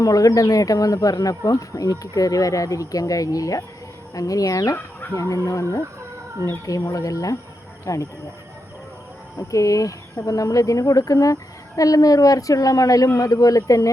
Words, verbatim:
മുളകുണ്ടെന്ന് ഏട്ടമെന്ന് പറഞ്ഞപ്പോൾ എനിക്ക് കയറി വരാതിരിക്കാൻ കഴിഞ്ഞില്ല. അങ്ങനെയാണ് ഞാനിന്ന് വന്ന് നിങ്ങൾക്ക് ഈ മുളകെല്ലാം കാണിക്കുന്നത്. ഓക്കേ, അപ്പോൾ നമ്മളിതിന് കൊടുക്കുന്ന നല്ല നീർവാർച്ചയുള്ള മണലും അതുപോലെ തന്നെ